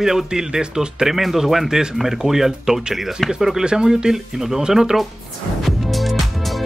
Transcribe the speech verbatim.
vida útil de estos tremendos guantes Mercurial Touch Elite. Así que espero que les sea muy útil y nos vemos en otro.